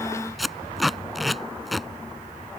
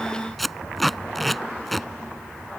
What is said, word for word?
(no speech)